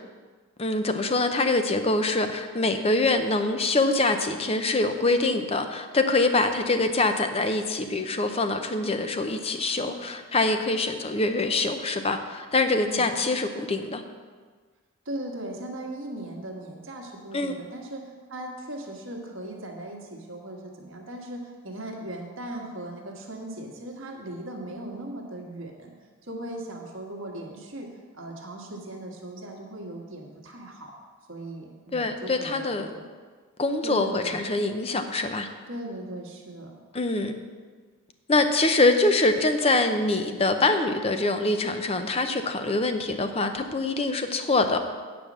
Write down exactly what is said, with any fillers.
嗯，怎么说呢？它这个结构是每个月能休假几天是有规定的，它可以把它这个假攒在一起，比如说放到春节的时候一起休，它也可以选择月月休，是吧？但是这个假期是固定的。对对对，相当于一年的年假是固定的，嗯但是它确实是可以攒在一起休或者是怎么样。但是你看元旦和那个春节，其实它离得没有那么的远，就会想说如果连续，呃，长时间的休假就会有点不太好，所以，嗯，对，就可对他的能会工对对对。作会产生影响，是吧？对对对，是的。嗯，那其实就是站在你的伴侣的这种立场上，他去考虑问题的话，他不一定是错的。